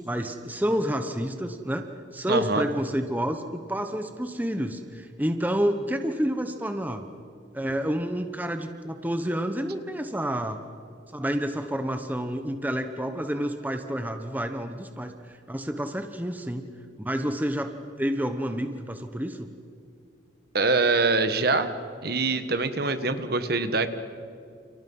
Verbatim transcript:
mas são os racistas, né? São uhum. os preconceituosos e passam isso para os filhos. Então, o que é que o filho vai se tornar? É, um, um cara de quatorze anos, ele não tem essa, sabe, ainda essa formação intelectual para dizer meus pais estão errados. Vai na onda dos pais. Eu acho que você está certinho, sim. Mas você já teve algum amigo que passou por isso? É, já. E também tem um exemplo que eu gostaria de dar.